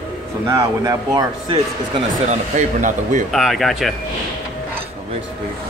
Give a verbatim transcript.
So now when that bar sits, it's gonna sit on the paper, not the wheel. Ah, uh, gotcha. So basically.